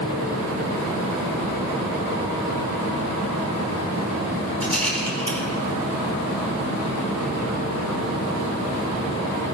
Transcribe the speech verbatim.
(no speech)